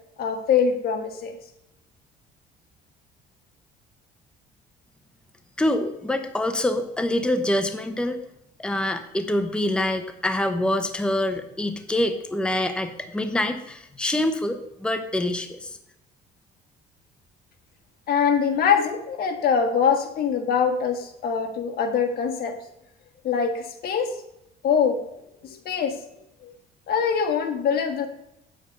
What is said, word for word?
uh, failed promises. True, but also a little judgmental. Uh, it would be like I have watched her eat cake li- at midnight. Shameful but delicious. And imagine it uh, gossiping about us uh, to other concepts like space. Oh, space. Uh, you won't believe that.